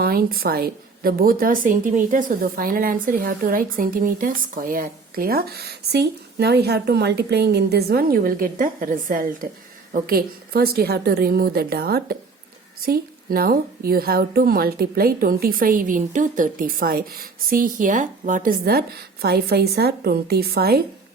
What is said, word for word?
zero point five. The both are centimeters, so the final answer you have to write centimeter square. Clear? See, now you have to multiplying in this one, you will get the result. Okay, first you have to remove the dot. See, now you have to multiply twenty-five into thirty-five. See here, what is that? five fives are twenty-five.